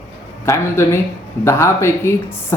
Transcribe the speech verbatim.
काय म्हणतो मी, दहा पैकी